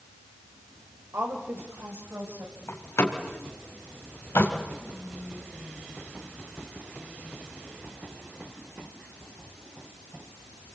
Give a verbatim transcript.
All the physical processes.